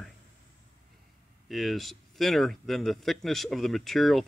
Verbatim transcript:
is thinner than the thickness of the material